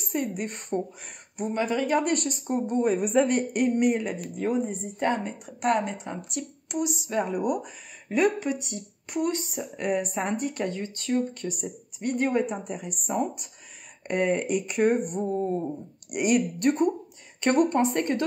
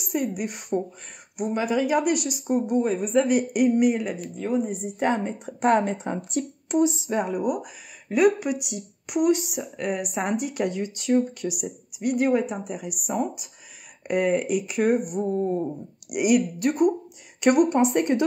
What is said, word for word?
ses défauts. Vous m'avez regardé jusqu'au bout et vous avez aimé la vidéo, n'hésitez à mettre, pas à mettre un petit pouce vers le haut. Le petit pouce, euh, ça indique à YouTube que cette vidéo est intéressante euh, et que vous, et du coup, que vous pensez que d'autres